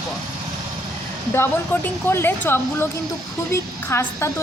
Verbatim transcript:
double coating করলে চপগুলো কিন্তু খুবই খাস্তা